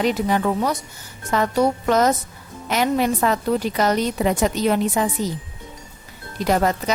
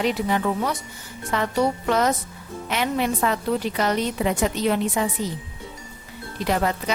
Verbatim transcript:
dengan rumus satu plus N minus satu dikali derajat ionisasi. Didapatkan